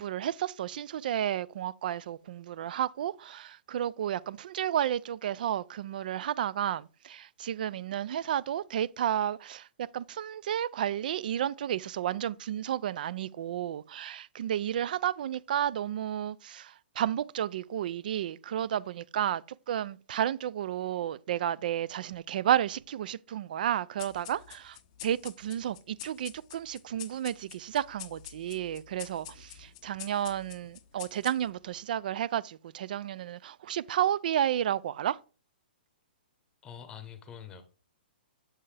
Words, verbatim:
공부를 했었어. 신소재 공학과에서 공부를 하고, 그러고 약간 품질 관리 쪽에서 근무를 하다가 지금 있는 회사도 데이터 약간 품질 관리 이런 쪽에 있었어. 완전 분석은 아니고. 근데 일을 하다 보니까 너무 반복적이고 일이 그러다 보니까 조금 다른 쪽으로 내가 내 자신을 개발을 시키고 싶은 거야. 그러다가 데이터 분석 이쪽이 조금씩 궁금해지기 시작한 거지. 그래서 작년, 어, 재작년부터 시작을 해가지고 재작년에는 혹시 파워 비아이라고 알아? 어, 아니, 그건 내가